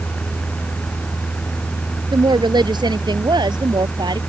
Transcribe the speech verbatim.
The more religious anything was, the more quiet it